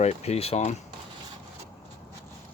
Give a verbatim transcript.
right piece on.